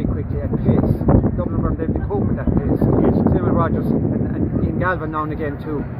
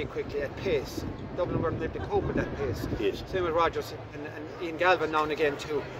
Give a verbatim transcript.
quickly at pace. Dublin were able to cope with that pace. Yes. Same with Rogers and, and Ian Galvin now and again too.